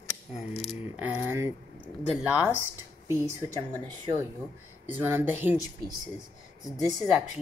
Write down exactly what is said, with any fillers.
Um, and the last piece which I'm going to show you is one of the hinge pieces. So this is actually